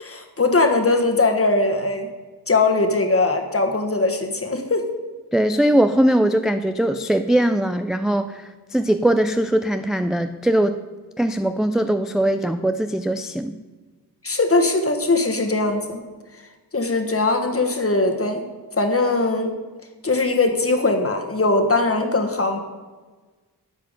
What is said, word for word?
不断的都是在那儿呃焦虑这个找工作的事情。对，所以我后面我就感觉就随便了，然后自己过得舒舒坦坦的，这个我干什么工作都无所谓，养活自己就行。是的，是的，确实是这样子。就是只要就是对，反正就是一个机会嘛，有当然更好。